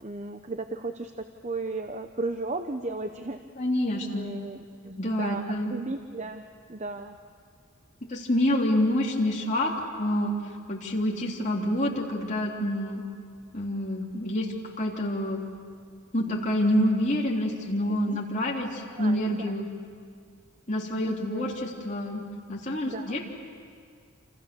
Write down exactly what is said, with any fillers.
М, когда ты хочешь такой, э, прыжок делать, Конечно. м, Да, да, это от любителя, да. Это смелый и мощный шаг, а, вообще уйти с работы, когда, м, м, есть какая-то, ну, такая неуверенность, но направить Да, да. энергию на свое творчество. На самом деле Да.